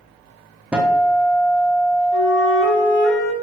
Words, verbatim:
(no speech)